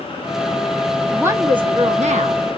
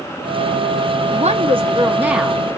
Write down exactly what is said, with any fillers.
One whisper now.